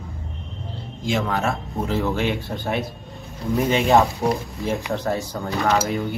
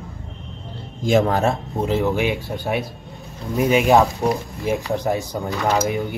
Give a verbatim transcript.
ये हमारा पूरी हो गई एक्सरसाइज। उम्मीद है कि आपको ये एक्सरसाइज समझ में आ गई होगी।